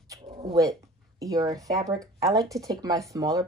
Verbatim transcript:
with your fabric. I like to take my smaller